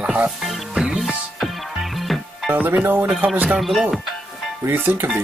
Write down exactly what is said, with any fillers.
hat, please? Uh, let me know in the comments down below what do you think of these.